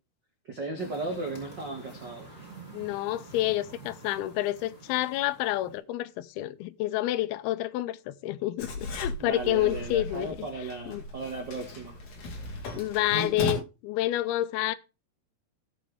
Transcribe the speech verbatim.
Que se hayan separado, pero que no estaban casados. No, sí, ellos se casaron, pero eso es charla para otra conversación. Eso amerita otra conversación, porque es Dale, un la dejamos chisme. para la, para la próxima. Vale, bueno, Gonzalo.